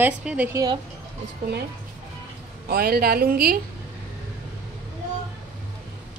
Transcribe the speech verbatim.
Gas पे देखिए, अब इसको मैं ऑयल डालूंगी।